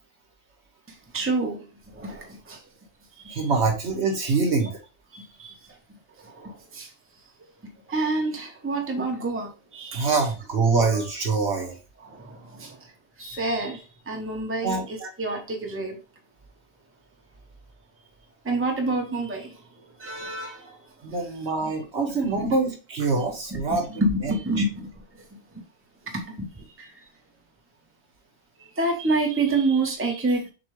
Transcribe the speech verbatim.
True. Himachal is healing. And what about Goa? Ah, Goa is joy. Fair. And Mumbai is chaotic rape. And what about Mumbai? Mumbai, also Mumbai is chaos wrapped in energy. That might be the most accurate